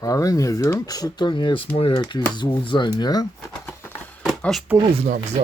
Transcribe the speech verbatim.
Ale nie wiem, czy to nie jest moje jakieś złudzenie. Aż porównam za